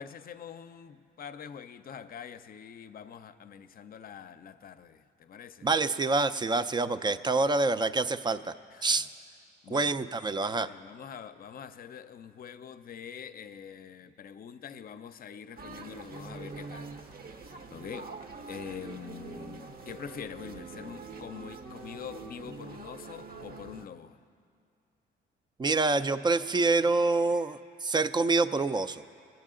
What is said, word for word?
A ver si hacemos un par de jueguitos acá y así vamos amenizando la, la tarde. ¿Te parece? Vale, sí va, sí va, sí va, porque a esta hora de verdad que hace falta. Cuéntamelo, ajá. Vamos a, vamos a hacer un juego de eh, preguntas y vamos a ir respondiendo los mismos a ver qué tal. ¿Ok? Eh, ¿Qué prefieres, Wilmer? ¿Ser comido vivo por un oso o por un lobo? Mira, yo prefiero ser comido por un oso.